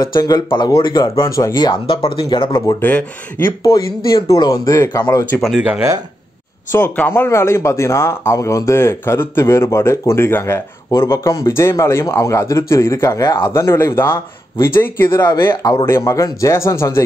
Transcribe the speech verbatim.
லட்சங்கள் பல கோடிகள் அட்வான்ஸ் வாங்கி அந்த படத்தையும் கிடப்பில் போட்டு இப்போ இந்தியன் டூவில் வந்து கமலை வச்சு பண்ணியிருக்காங்க. ஸோ கமல் மேலேயும் பார்த்தீங்கன்னா அவங்க வந்து கருத்து வேறுபாடு கொண்டிருக்காங்க. ஒரு பக்கம் விஜய் மேலேயும் அவங்க அதிருப்தியில் இருக்காங்க. அதன் விளைவு தான் விஜய்க்கு எதிராகவே அவருடைய மகன் ஜேசன் சஞ்சய்